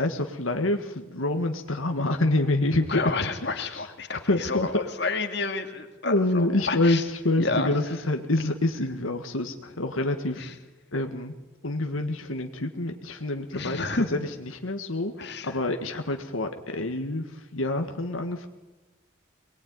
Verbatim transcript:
Slice of Life Romance Drama Anime. Ja, aber das mag ich auch nicht. Aber so, was sag ich dir? Also, ich weiß, ich weiß, ja. Digga, das ist halt, ist, ist irgendwie auch so, ist auch relativ ähm, ungewöhnlich für den Typen. Ich finde mittlerweile ist es tatsächlich nicht mehr so, aber ich habe halt vor elf Jahren angefangen.